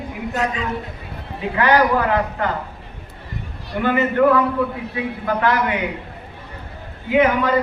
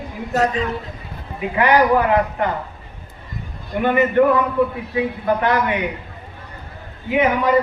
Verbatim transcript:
इनका जो दिखाया हुआ रास्ता उन्होंने जो हमको बता गए ये हमारे